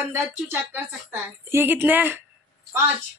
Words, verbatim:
अंदर चेक कर सकता है। ये कितने हैं? पाँच।